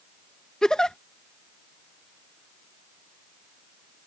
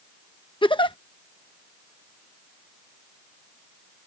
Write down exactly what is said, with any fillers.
(no speech)